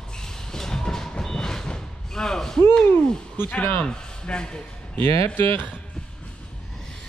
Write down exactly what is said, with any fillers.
Oh. Woe, goed gedaan. Dank je. Je hebt er